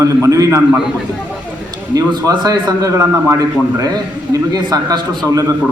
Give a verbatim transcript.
ಅಲ್ಲಿ ಮನವಿ ನಾನು ಮಾಡ್ಕೊಡ್ತೀನಿ. ನೀವು ಸ್ವಸಹಾಯ ಸಂಘಗಳನ್ನು ಮಾಡಿಕೊಂಡ್ರೆ ನಿಮಗೆ ಸಾಕಷ್ಟು ಸೌಲಭ್ಯ ಕೊಡ್ಬೋದು.